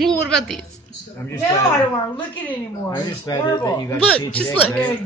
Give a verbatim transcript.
Well, what about these? I'm just no, glad I don't want to look at it anymore. I'm just glad that you got look, just look. Right?